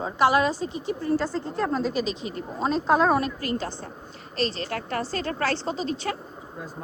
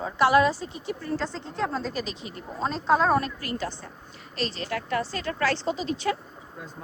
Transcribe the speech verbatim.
Colour আছে কি কি, প্রিন্ট আছে কি কি আপনাদেরকে দেখিয়ে দিব। অনেক কালার অনেক প্রিন্ট আছে। এই যে এটা একটা আছে, এটার প্রাইস কত দিচ্ছেন?